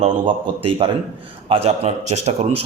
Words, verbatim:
অনুভব করতেই পারেন। আজ আপনার চেষ্টা করুন